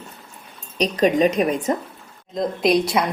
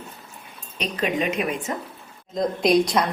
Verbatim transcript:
एक कडलं ठेवायचं. तेल छान